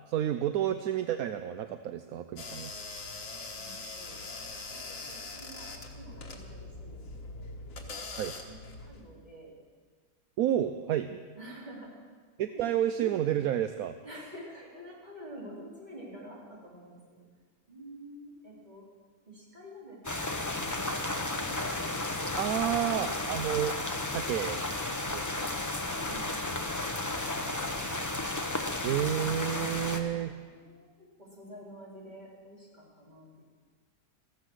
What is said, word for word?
そういうご当地みたいなのはなかったですか、あくみさんは。はい。おお、はい。絶対美味しいもの出るじゃないですか。それは多分ご当地メニューいろいろあったと思うんですけど、えっと、石狩鍋っていうのがああ、あの、鮭ですか。ええー。結構素材の味で美味しかったなって。